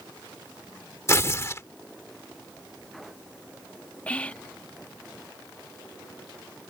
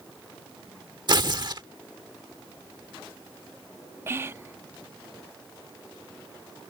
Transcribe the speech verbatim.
in